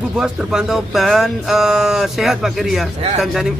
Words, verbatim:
Bu Bos terpantau bahan uh, sehat Pak Kiri ya? Sehat. Dan janin